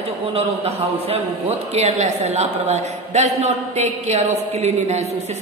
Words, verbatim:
जो owner of the house है वो बहुत केयरलेस है, लापरवाह है, does not take care of cleanliness.